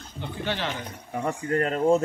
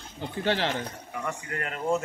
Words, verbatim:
सीधा जा रहा है। कहाँ सीधा जा रहा है वो